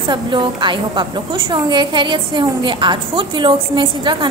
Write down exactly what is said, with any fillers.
सब लोग, I hope आप लोग खुश होंगे, खैरियत से होंगे। आज फूड व्लॉग्स में सिद्रा खान